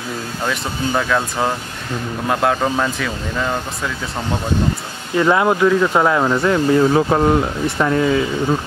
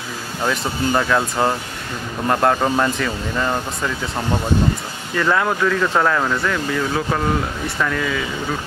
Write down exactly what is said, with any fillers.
अब यस्तो तुन्दकाल छ बाटो मान्छे हुँदैन कसरी त्यो सम्भव भन्छ यो लामो दूरीको चलायो भने चाहिँ यो लोकल स्थानीय रुट